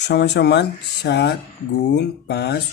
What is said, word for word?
সমান সমান সাত গুণ পাঁচ